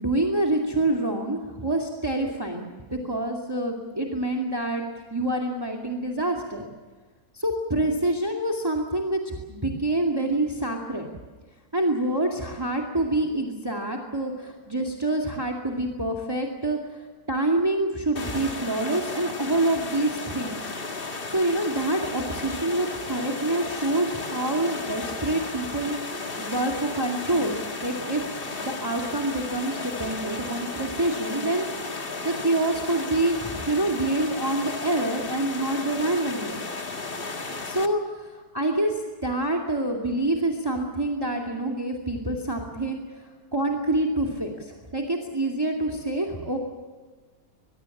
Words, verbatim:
Doing a ritual wrong was terrifying because uh, it meant that you are inviting disaster. So, precision was something which became very sacred, and words had to be exact, uh, gestures had to be perfect, uh, timing should be flawless, and all of these things. So, you know, that obsession with correctness shows how desperate people were for control. Like, if the outcome becomes dependent upon precision, then the chaos could be, you know, blamed on the error and not the randomness. So I guess that uh, belief is something that, you know, gave people something concrete to fix. Like, it's easier to say, oh,